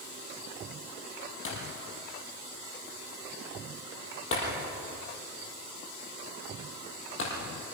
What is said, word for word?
(no speech)